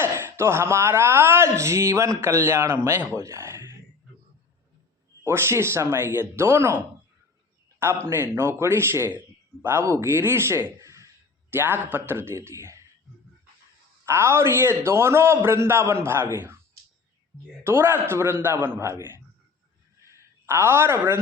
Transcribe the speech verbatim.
तो हमारा जीवन कल्याणमय हो जाए। उसी समय ये दोनों अपने नौकरी से, बाबूगिरी से त्याग पत्र दे दिए और ये दोनों वृंदावन भागे, तुरंत वृंदावन भागे और